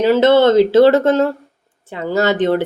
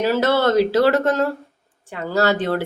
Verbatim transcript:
ണ്ടോ വിട്ടുകൊടുക്കുന്നു. ചങ്ങാതിയോട്